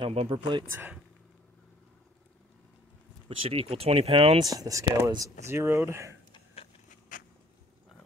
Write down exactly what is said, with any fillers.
Now bumper plates, which should equal twenty pounds. The scale is zeroed.